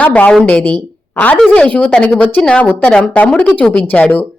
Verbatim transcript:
బావుండేది. ఆదిశేషు తనకి వచ్చిన ఉత్తరం తమ్ముడికి చూపించాడు.